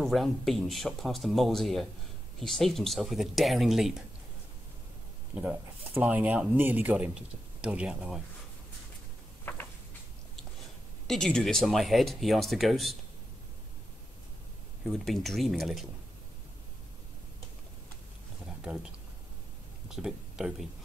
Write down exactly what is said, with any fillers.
A round beam shot past the mole's ear. He saved himself with a daring leap. Look at that, flying out, nearly got him, just to dodge out of the way. Did you do this on my head? He asked the ghost, who had been dreaming a little. Look at that goat. Looks a bit dopey.